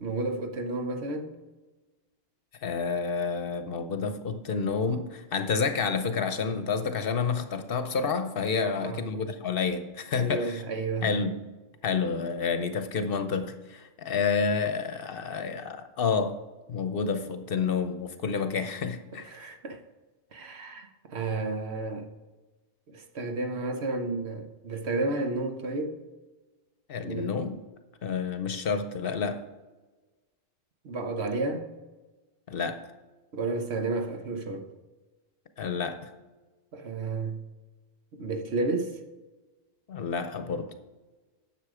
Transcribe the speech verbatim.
موجودة في أوضة النوم مثلا؟ آه موجودة في أوضة النوم. أنت ذكي على فكرة، عشان أنت قصدك عشان أنا اخترتها بسرعة فهي أكيد اه. موجودة حواليا. أيوه أيوه. حلو. حلو، يعني تفكير منطقي. آه, آه موجودة في أوضة النوم وفي كل مكان. آه بستخدمها مثلا، بستخدمها للنوم طيب؟ للنوم؟ آه مش شرط، لا لا. بقعد عليها؟ لا ولا بستخدمها في أكل وشرب؟ لا آه بتتلبس؟ لا برضه.